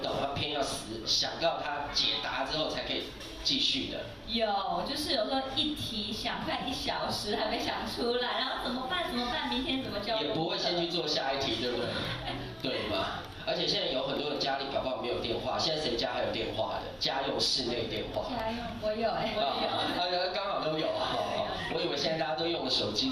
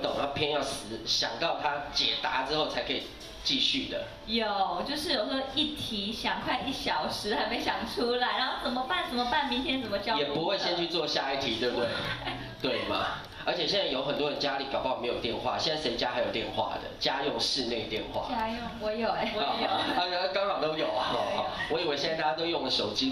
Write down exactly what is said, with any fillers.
懂，他偏要死想到他解答之后才可以继续的。有，就是有时候一题想快一小时还没想出来，然后怎么办？怎么办？明天怎么交？也不会先去做下一题，对不对？对嘛？而且现在有很多人家里搞不好没有电话，现在谁家还有电话的？家用室内电话。家用，我有哎、欸，我也有。大家刚好都有啊。我以为现在大家都用了手机。